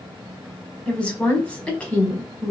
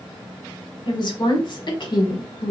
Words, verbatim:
There was once a king who